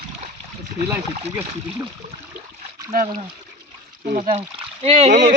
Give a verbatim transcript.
সিলাই শিখতে গেছি না দাদা তোমরা দাও এই